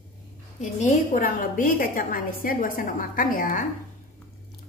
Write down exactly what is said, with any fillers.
Ini kurang lebih kecap manisnya dua sendok makan ya.